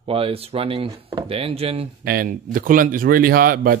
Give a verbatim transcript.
while it's running the engine, and the coolant is really hot, but